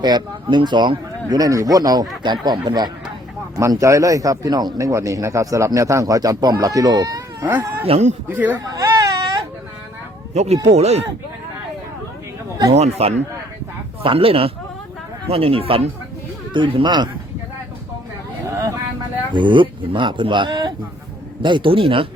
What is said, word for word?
แปดหนึ่งสองอยู่ในนี่วนเอาอาจารย์ป้อมเป็นว่ามั่นใจเลยครับพี่น้องในวันนี้นะครับสำหรับแนวทางของอาจารย์ป้อมหลักกิโลฮะยังดีสิเลยยกริโป้เลยนอนฝันฝันเลยนะนอนอย่างนี้ฝันตื่นขึ้นมาเฮ้ยขึ้นมาเพิ่นว่าได้ตัวนี้นะ